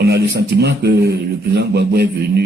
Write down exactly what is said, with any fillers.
On a le sentiment que le président Gbagbo est venu